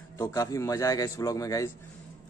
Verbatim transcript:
तो काफी मजा आएगा इस व्लॉग में गाइज।